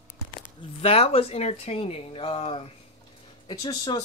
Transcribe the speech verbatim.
that was entertaining. Uh, it just shows